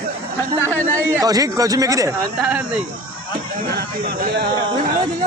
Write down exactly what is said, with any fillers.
Hantahan na iya. Kau sih, kau sih mikir deh. Hantahan nih.